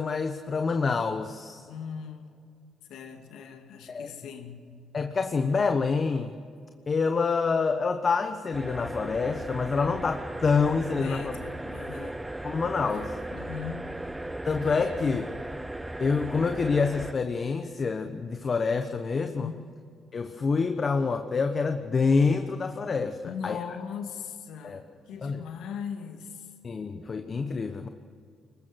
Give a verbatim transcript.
mais pra Manaus. Hum, certo, é, acho que sim. É porque assim, Belém, ela, ela tá inserida na floresta, mas ela não tá tão inserida na floresta como Manaus. Tanto é que eu, como eu queria essa experiência de floresta mesmo, eu fui pra um hotel que era dentro da floresta. Aí era, Nossa, é, que demais! sim, foi incrível.